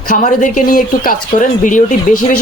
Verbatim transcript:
খামারিদেরকে নিয়ে একটু কাজ করেন, ভিডিওটি বেশি বেশি